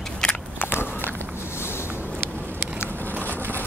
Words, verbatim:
(no speech)